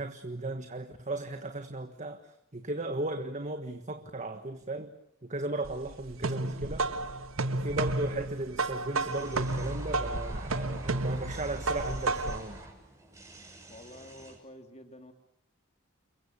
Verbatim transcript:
نفسه وده مش عارف خلاص احنا اتقفشنا وبتاع وكده. هو انما هو بيفكر على طول فاهم، وكذا مره طلعهم من كذا مشكله. في برضه حته السسبنس برضه والكلام ده بقى ماشي على السلاح البشري. والله هو كويس جدا.